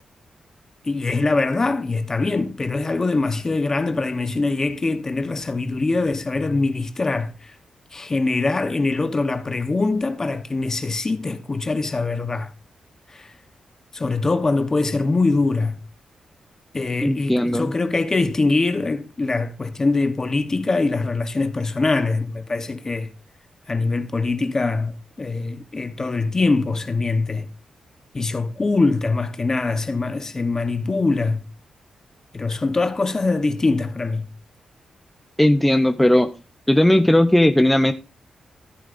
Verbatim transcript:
Y es la verdad y está bien, pero es algo demasiado grande para dimensionar y hay que tener la sabiduría de saber administrar, generar en el otro la pregunta para que necesite escuchar esa verdad, sobre todo cuando puede ser muy dura. Eh, y yo Entiendo. creo que hay que distinguir eh, la cuestión de política y las relaciones personales. Me parece que a nivel política eh, eh, todo el tiempo se miente y se oculta más que nada, se, ma- se manipula, pero son todas cosas distintas para mí. Entiendo, pero yo también creo que genuinamente